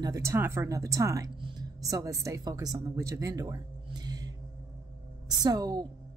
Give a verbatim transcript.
another time for another time. So let's stay focused on the Witch of Endor. So